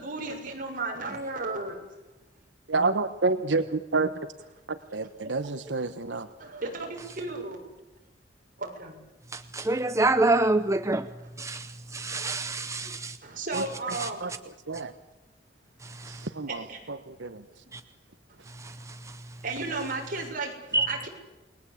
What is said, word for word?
Booty is getting on my nerves. Yeah, I don't think just because it does just do anything now. It's gonna be cute. Okay. So you say I love liquor. So um come on, fucking goodness. And you know my kids like I can't